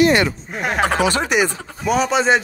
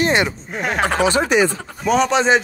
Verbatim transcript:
dinheiro. Com certeza. Bom, rapaziada.